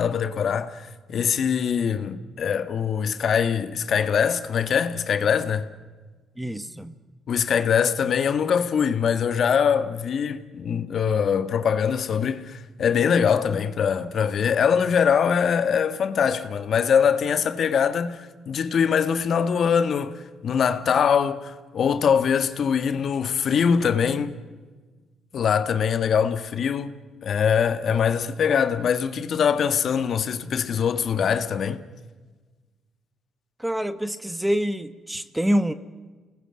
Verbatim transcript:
pra decorar. Esse, é, o Sky, Sky Glass, como é que é? Sky Glass, né? Isso. O Sky Glass também eu nunca fui, mas eu já vi uh, propaganda sobre. É bem legal também pra, pra ver. Ela no geral é, é fantástica, mano. Mas ela tem essa pegada de tu ir mais no final do ano, no Natal, ou talvez tu ir no frio também. Lá também é legal no frio. É, é mais essa pegada. Mas o que que tu tava pensando? Não sei se tu pesquisou outros lugares também. Cara, eu pesquisei. Tem um.